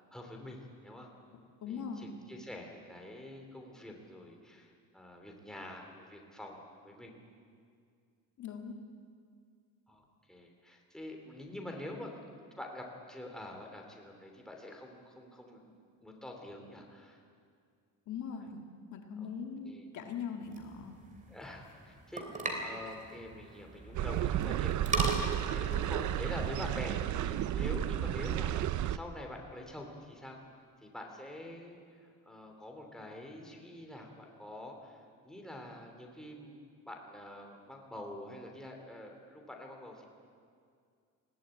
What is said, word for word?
hợp với mình, đúng không? Đúng Vì rồi. chia chia sẻ cái công việc rồi, ờ, việc nhà, rồi việc phòng với mình. Đúng. Ô kê. Thế nếu nhưng mà nếu mà bạn gặp trường à, bạn gặp trường hợp đấy thì bạn sẽ không không không muốn to tiếng nhỉ? Đúng rồi, mình không Ô muốn kê. cãi nhau này nọ. À, thế ô kê, mình hiểu, mình cũng đồng ý quan điểm của bạn. Nhưng mà đấy là với bạn bè. Nếu như mà nếu mà sau này bạn lấy chồng thì sao? Thì bạn sẽ, ờ, có một cái suy nghĩ như nào? Bạn có nghĩ là nhiều khi bạn, ờ, mang bầu hay là như là ờ, lúc bạn đang mang bầu thì